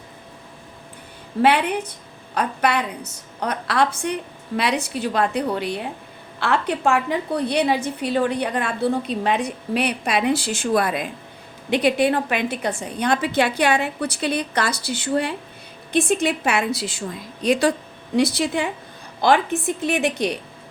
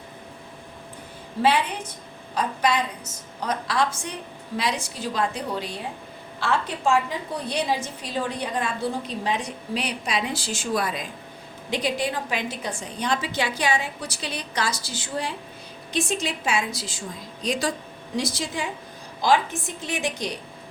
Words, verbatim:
Marriage और parents, और आपसे मैरिज की जो बातें हो रही है, आपके पार्टनर को ये एनर्जी फील हो रही है अगर आप दोनों की मैरिज में पेरेंट्स इशू आ रहे हैं। देखिए टेन ऑफ पेंटिकल्स है यहाँ पे, क्या क्या आ रहा है, कुछ के लिए कास्ट इशू है, किसी के लिए पेरेंट्स इशू है, ये तो निश्चित है, और किसी के लिए देखिए